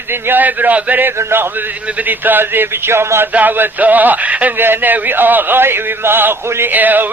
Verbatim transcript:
دنیای برابره برنامه بزمی بدی تازه بچاما دعوتا نوی آغای وی معقولی